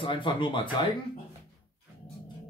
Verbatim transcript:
Einfach nur mal zeigen.